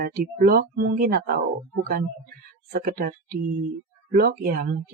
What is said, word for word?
di blog mungkin, atau bukan sekedar di blog ya mungkin.